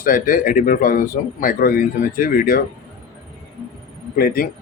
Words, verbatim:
ആയിട്ട് edible ഫ്ലവേഴ്സും micro ഗ്രീൻസും വെച്ച് video plating